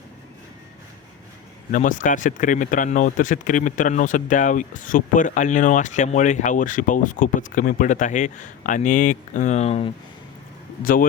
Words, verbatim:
नमस्कार शेतकरी मित्रांनो. तर शेतकरी मित्रांनो, सध्या सुपर एल निनो असल्यामुळे ह्या वर्षी पाऊस खूपच कमी पडत आहे आणि जवळ